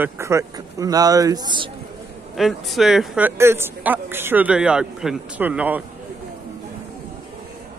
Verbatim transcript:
A quick nose and see if it is actually open tonight.